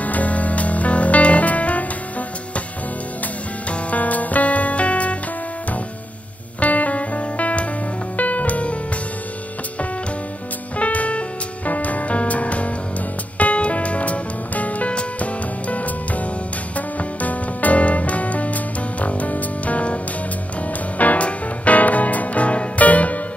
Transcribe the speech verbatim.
(no speech)